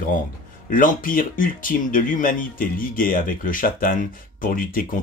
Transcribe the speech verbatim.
grande, l'empire ultime de l'humanité liguée avec le Shatan pour lutter contre